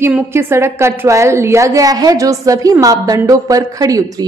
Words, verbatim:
की मुख्य सड़क का ट्रायल लिया गया है, जो सभी मापदंडों पर खड़ी उतरी